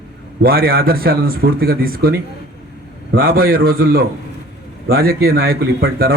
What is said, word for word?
వారి ఆదర్శాలను స్ఫూర్తిగా తీసుకొని రాబోయే రోజుల్లో రాజకీయ నాయకులు ఇప్పటి తరం